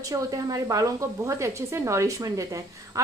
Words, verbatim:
अच्छे होते हैं, हमारे बालों को बहुत ही अच्छे से नॉरिशमेंट देते हैं।